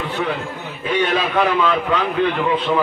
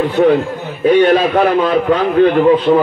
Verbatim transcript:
এই এলাকার আমার প্রান্তীয় যুবক সমাজ